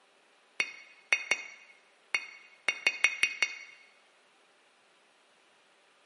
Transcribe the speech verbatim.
(no speech)